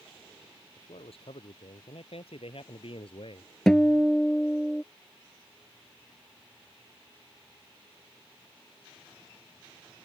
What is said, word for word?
The floor was covered with things, and I fancy they happened to be in his way.